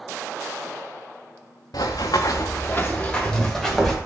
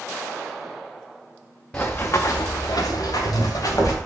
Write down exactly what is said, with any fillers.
(no speech)